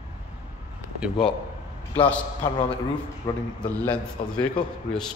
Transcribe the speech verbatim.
You've got glass panoramic roof running the length of the vehicle, rear